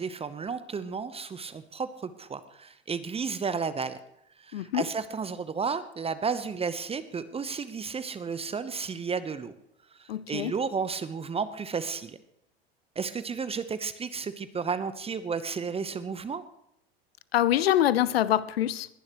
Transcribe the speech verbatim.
déforme lentement sous son propre poids et glisse vers l'aval. À Mhm. certains endroits, la base du glacier peut aussi glisser sur le sol s'il y a de l'eau. Ok. Et l'eau rend ce mouvement plus facile. Est-ce que tu veux que je t'explique ce qui peut ralentir ou accélérer ce mouvement? Ah oui, j'aimerais bien savoir plus.